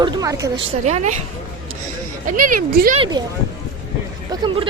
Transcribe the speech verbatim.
Gördüm arkadaşlar yani. E ne diyeyim, güzel bir yer. Bakın burada